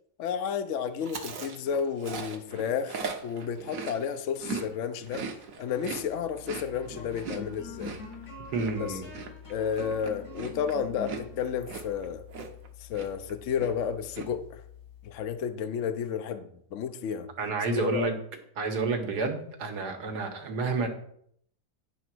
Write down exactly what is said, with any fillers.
آه، عادي عجينة البيتزا والفراخ وبيتحط عليها صوص الرانش ده. انا نفسي اعرف صوص الرانش ده بيتعمل ازاي. بس آه وطبعا بقى بنتكلم في في فطيرة بقى بالسجق. الحاجات الجميلة دي اللي الواحد بموت فيها. انا عايز اقول سجق. لك عايز اقول لك بجد، انا انا مهما